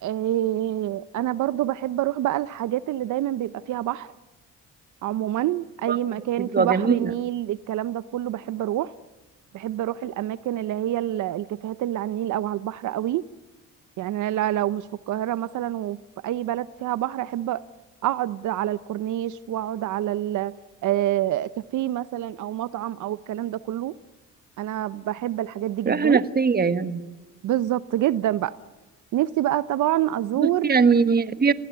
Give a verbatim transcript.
آه، انا برضو بحب اروح بقى الحاجات اللي دايما بيبقى فيها بحر. عموما اي مكان فيه بتبقى بحر، جميلة. نيل، الكلام ده كله بحب اروح. بحب اروح الاماكن اللي هي ال- الكافيهات اللي على النيل او على البحر قوي. يعني انا ل- لو مش في القاهره مثلا وفي اي بلد فيها بحر، احب اقعد على الكورنيش واقعد على ال- آه، كافيه مثلا او مطعم او الكلام ده كله. انا بحب الحاجات دي راحة جدا. نفسية يعني. بالظبط جدا بقى. نفسي بقى طبعا بص ازور. يعني في